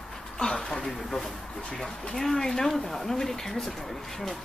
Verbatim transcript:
Oh. I can't give it another. Yeah, I know that. Nobody cares about it. Shut up.